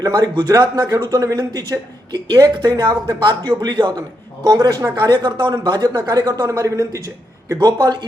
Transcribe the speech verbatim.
એટલે મારી ગુજરાતના ખેડૂતોને વિનંતી છે કે એક થઈને આ વખતે પાર્ટીઓ ભૂલી જાઓ. તમે કોંગ્રેસના કાર્યકર્તાઓને ભાજપના કાર્યકર્તાઓને મારી વિનંતી છે કે ગોપાલ